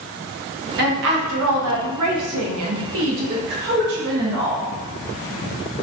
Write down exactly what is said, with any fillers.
And after all that racing and fee to the coachman and all,